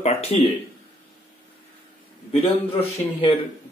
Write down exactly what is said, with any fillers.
পাঠিয়ে বীরেন্দ্র সিংহের